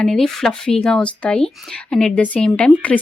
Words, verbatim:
అనేది ఫ్లఫీగా వస్తాయి and at the same time crispy